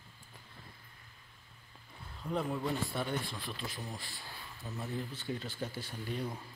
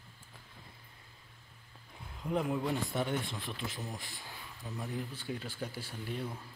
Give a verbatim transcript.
Hola, muy buenas tardes. Nosotros somos Armario de Búsqueda y Rescate San Diego.